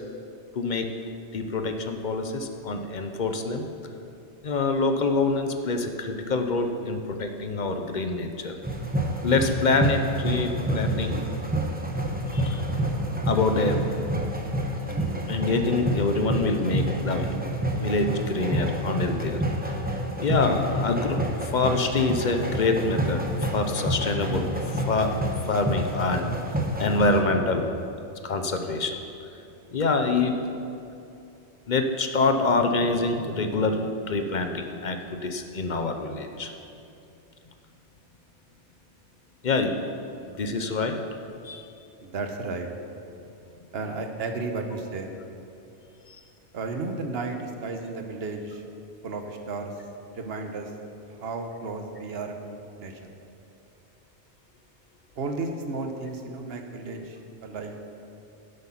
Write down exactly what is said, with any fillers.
to make the protection policies and enforce them. Uh, local governance plays a critical role in protecting our green nature. Let's plan a tree planting about a engaging everyone will make the village greener and healthier. Yeah, agroforestry is a great method for sustainable fa- farming and environmental conservation. Yeah, it, let's start organizing regular tree planting activities in our village. Yeah, this is right. That's right. And I agree what you say. Uh, you know, the night skies in the village, full of stars, remind us how close we are to nature. All these small things, you know, make village alive.